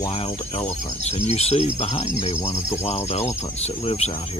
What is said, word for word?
wild elephants. And you see behind me one of the wild elephants that lives out here.